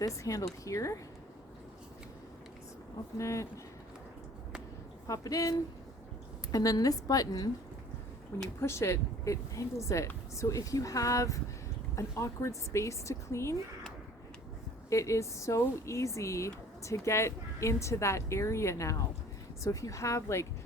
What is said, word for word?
this handle here. So open it, pop it in, and then this button, when you push it, it angles it. So if you have an awkward space to clean, it is so easy to get into that area now. So if you have like